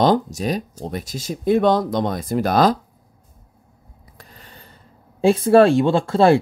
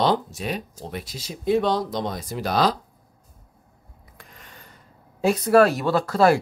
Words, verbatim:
이제 오백칠십일 번 넘어가겠습니다. x가 이보다 크다 일